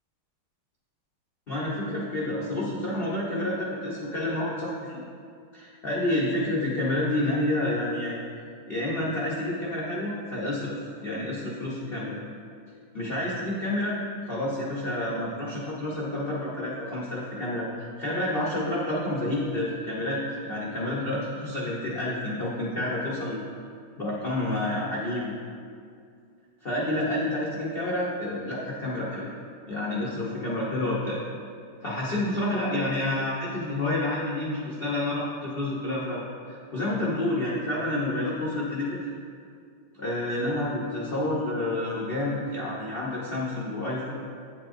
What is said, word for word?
ما انا الفكره في كده. اصل بص بصراحه، موضوع الكاميرات ده كنت لسه بكلم مع واحد صاحبي فيه. قال لي فكره الكاميرات دي ان هي يعني، يا اما انت عايز تجيب كاميرا حلوه فاصرف، يعني اصرف فلوس في كاميرا. مش عايز تجيب كاميرا، خلاص يا باشا ما تروحش تحط مثلا تلاتة اربعة الاف او خمسة الاف في كاميرا. خلي بالك ده عشرة الاف ده رقم زهيد في الكاميرات، يعني الكاميرات دلوقتي بتوصل ل ميتين الف، انت ممكن كاميرا توصل بارقام آه، عجيبه. فقال لي لا، قال لي انت عايز تجيب كاميرا، آه، لا هات كاميرا حلوه، يعني اصرف في كاميرا حلوه وبتاع. فحسيت بصراحه لا، يعني آه، حته الهوايه اللي عندي دي مش مستاهله ان انا اروح احط الفلوس دي كلها فعلا. وزي ما انت بتقول يعني فعلا الموبايلات وصلت لليفل آه، انها بتصور آه، جامد. يعني عندك سامسونج وايفون